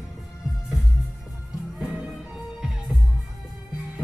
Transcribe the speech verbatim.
(no speech)